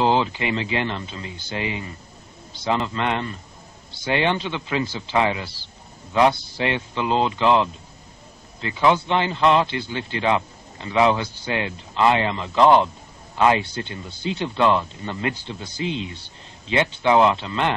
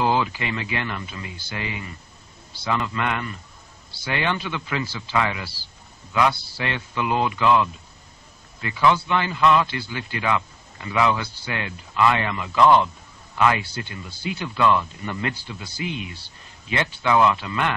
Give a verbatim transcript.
The Lord came again unto me, saying, Son of man, say unto the prince of Tyrus, Thus saith the Lord God, Because thine heart is lifted up, and thou hast said, I am a god, I sit in the seat of God, in the midst of the seas, yet thou art a man.